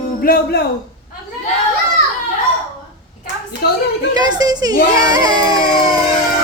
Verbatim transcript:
Blow, blow. Oh, blow! Blow! Ikaw, Stacy. Ikaw, Stacy. Yay!